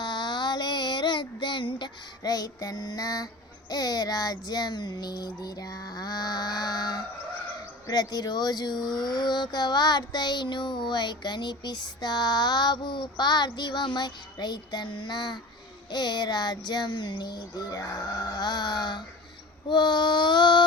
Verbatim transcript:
లేరద్దంట రైతన్న ఏ రాజ్యం నీదిరా. ప్రతిరోజు ఒక వార్తై నువ్వై కనిపిస్తావు పార్థివమై రైతన్న ఏ రాజ్యం నీదిరా. ఓ